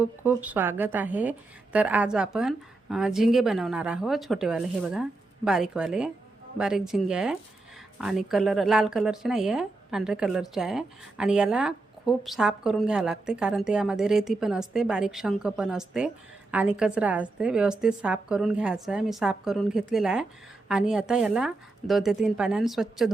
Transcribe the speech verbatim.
खूप खूप स्वागत आहे। तर आज आपण झिंगे बनवणार आहोत, छोटेवाले। हे बघा, बारीकवाले बारीक झिंगे आहे आणि कलर लाल कलरचे नाही आहे, पांढरे कलरचे आहे। आणि याला खूप साफ करून घ्यावं लागते, कारण ते यामध्ये रेती पण असते, बारीक शंख पण असते आणि कचरा असते। व्यवस्थित साफ करून घ्यायचं आहे। मी साफ करून घेतलेला आहे आणि आता याला दोन ते तीन पाण्याने स्वच्छ